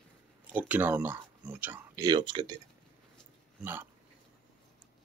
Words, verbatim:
おっきなのな、もうちゃん。栄養つけて。な。